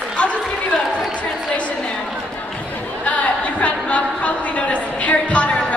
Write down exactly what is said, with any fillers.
I'll just give you a quick translation there. Uh, you probably noticed Harry Potter